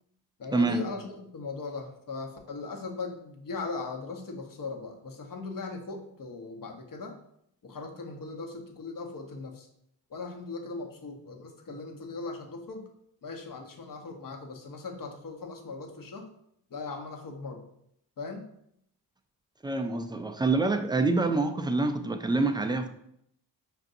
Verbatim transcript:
يعني أنا تمام. أنا شاطر في الموضوع ده ف- فللأسف بقى جه على على دراستي بخسارة بقى، بس الحمد لله يعني فقت وبعد كده وخرجت من كل ده وسبت كل ده وفقت لنفسي. وأنا الحمد لله كده مبسوط. الناس تكلمني تقول لي يلا عشان تخرج، ماشي ما عنديش مانع أخرج معاكم، بس مثلا أنتوا هتخرجوا خمس مرات في الشهر، لا يا عم أنا أخرج مرة. فاهم؟ فاهم قصدك. آه، خلي بالك، آه، دي بقى المواقف اللي انا كنت بكلمك عليها